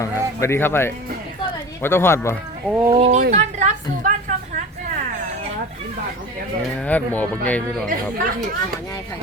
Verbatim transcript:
สวัสดีครับไอ้ว่าต้องหอดป่ะโอ้ยต้อนรับสู่บ้านคำฮักค่ะเนี่ยหมอบักใหญ่พี่น้องครับ